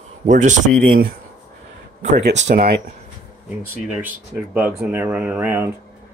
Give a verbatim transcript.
we're just feeding crickets tonight. You can see there's there's bugs in there running around.